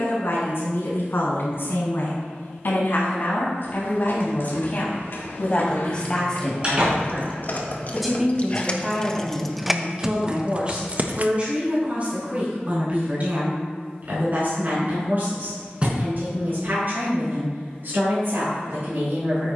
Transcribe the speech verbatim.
The wagons immediately followed in the same way, and in half an hour, every wagon was in camp, without the least accident ever. The two Indians were tired of me and killed my horse, were retreating across the creek on a beaver dam, of the best men and horses, and taking his pack train with him, started south for the Canadian River.